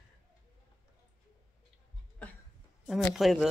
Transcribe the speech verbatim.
I'm going to play the